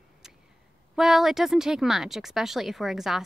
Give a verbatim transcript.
Well, it doesn't take much, especially if we're exhausted.